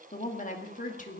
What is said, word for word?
the one that I referred to